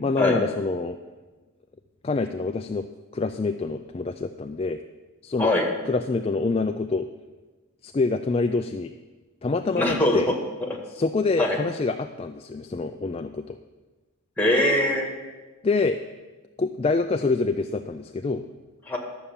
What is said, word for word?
まあ、なんならその家内っていうのは私のクラスメートの友達だったんで、そのクラスメートの女の子と机が隣同士にたまたまなって、そこで話があったんですよね、その女の子と。へえ。で、大学はそれぞれ別だったんですけど、